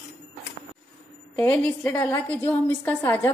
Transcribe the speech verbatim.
तेल इसलिए डाला कि जो हम इसका साजा